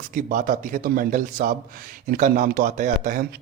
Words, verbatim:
की बात आती है तो मेंडल साहब इनका नाम तो आता ही आता है।